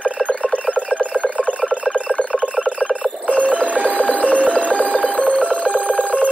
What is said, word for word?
(no speech)